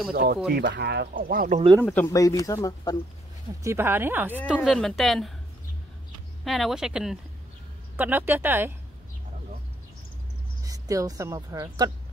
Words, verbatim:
จีบหาว้าวโดนเลื้อนมันจมเบบี้ซะมาปันจีบหาเนี่ยตุ้งเลื้อนเหมือนเต้นแม่นะว่าใช่กันกดนักเตี้ยเต้ Still some of her กด